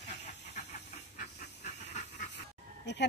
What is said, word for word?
এখানে